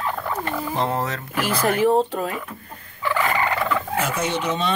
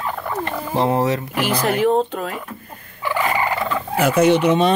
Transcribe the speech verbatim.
Vamos a ver. Y salió otro, ¿eh? Acá hay otro más.